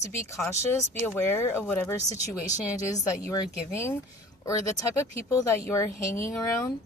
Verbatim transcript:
to be cautious, be aware of whatever situation it is that you are giving or the type of people that you are hanging around.